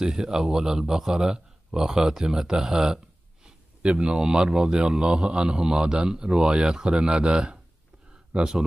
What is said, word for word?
أول البقرة وخاتمتها. ibn Umar roziyallohu anhudan rivoyat qilinadi. Rasul